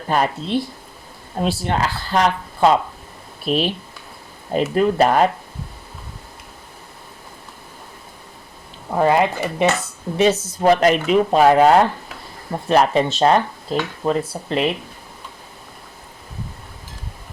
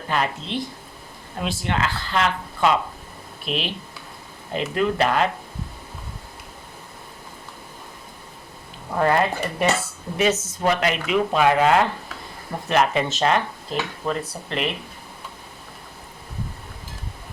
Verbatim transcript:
patty. I'm using a half cup. Okay, I do that. Alright, and this this is what I do para ma-flatten siya. Okay, put it sa plate.